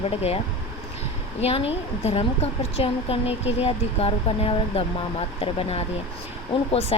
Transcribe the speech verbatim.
बढ़ गया। यानी धर्म का प्रचार करने के लिए अधिकारों का नाम मात्र बना दिए, उनको